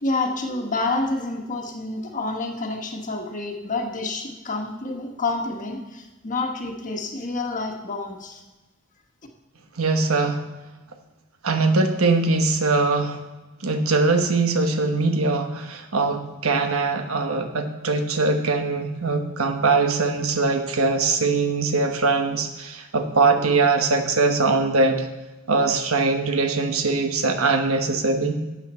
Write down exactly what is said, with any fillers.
Yeah, true. Balance is important. Online connections are great, but they should complement, complement not replace real life bonds. Yes, uh, another thing is uh, jealousy. Social media uh, can uh, uh, a treasure can uh, comparisons like uh, seeing their friends a party or success on that uh, strained relationships unnecessarily.